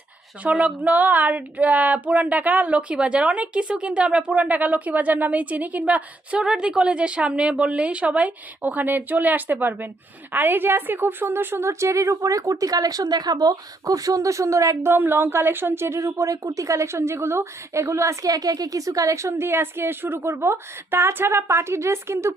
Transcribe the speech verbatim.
সংলগ্ন আর পুরান ঢাকা লক্ষ্মীবাজার, অনেক কিছু কিন্তু আমরা পুরান ঢাকা লক্ষ্মীবাজার নামেই চিনি, কিংবা সোহরাওয়ার্দী কলেজের সামনে বললেই সবাই ওখানে চলে আসতে পারবেন। আর এই যে আজকে খুব সুন্দর সুন্দর চেরির উপরে কুর্তি কালেকশন দেখাবো, খুব সুন্দর সুন্দর একদম লং কালেকশন, চেরির উপরে কুর্তি কালেকশন যেগুলো, এগুলো আজকে একে একে কিছু কালেকশন দিয়ে আজকে শুরু করব। তাছাড়া পার্টি ড্রেস কিন্তু